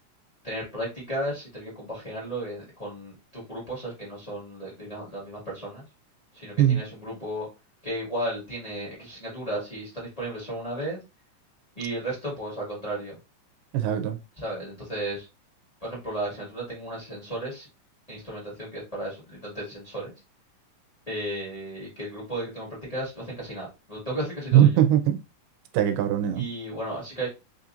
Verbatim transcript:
tener prácticas y tener que compaginarlo eh, con tus grupos, sabes que no son de, de, de las mismas personas, sino que tienes un grupo que igual tiene X asignaturas y están disponibles solo una vez, y el resto, pues al contrario. Exacto. ¿Sabes? Entonces, por ejemplo, la asignatura tengo unos sensores e instrumentación que es para eso, literalmente de sensores. Eh, que el grupo de que tengo prácticas no hacen casi nada, lo tengo que hacer casi todo yo. Hostia, qué cabrón, ¿no? Y bueno, así que hay